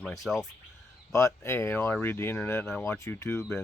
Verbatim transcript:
myself. But hey, you know, I read the internet and I watch YouTube, and